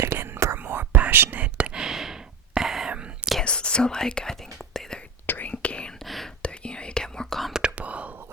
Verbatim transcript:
masculine for more passionate um kiss. So like I think they, they're drinking, they're, you know, you get more comfortable